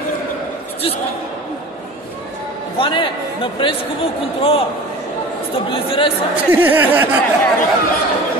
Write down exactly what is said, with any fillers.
Ване, направи си хубаво контрола. Стабилизирай се.